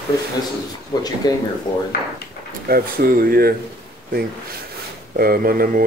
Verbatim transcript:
Christian, this is what you came here for. Absolutely, yeah. I think uh, my number one